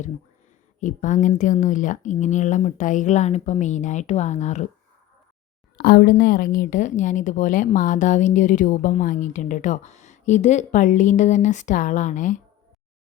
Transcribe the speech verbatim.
ഇപ്പം അങ്ങനത്തെ ഒന്നുമില്ല. ഇങ്ങനെയുള്ള മിഠായികളാണ് ഇപ്പോൾ മെയിനായിട്ട് വാങ്ങാറ്. അവിടുന്ന് ഇറങ്ങിയിട്ട് ഞാനിതുപോലെ മാതാവിൻ്റെ ഒരു രൂപം വാങ്ങിയിട്ടുണ്ട് കേട്ടോ. ഇത് പള്ളീൻ്റെ തന്നെ സ്റ്റാളാണേ.